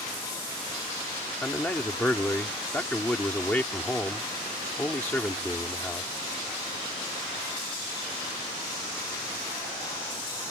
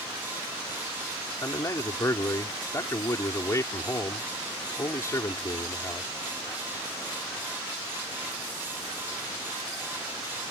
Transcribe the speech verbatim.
On the night of the burglary, Doctor Wood was away from home, only servants being in the house.